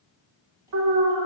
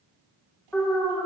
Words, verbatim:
(no speech)